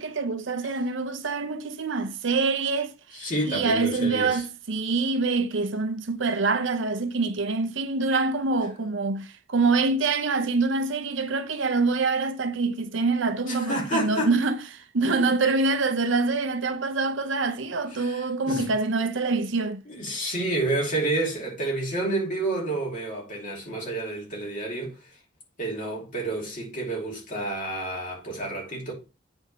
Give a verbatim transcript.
¿Qué te gusta hacer? A mí me gusta ver muchísimas series Sí, y a también veo veces veo series. así, ve que son súper largas, a veces que ni tienen fin, duran como, como, como veinte años haciendo una serie. Yo creo que ya los voy a ver hasta que, que estén en la tumba porque no, no, no, no terminas de hacer la serie. ¿No te han pasado cosas así o tú como que casi no ves televisión? Sí, veo series. eh, Televisión en vivo no veo apenas, más allá del telediario, eh, no, pero sí que me gusta, pues a ratito.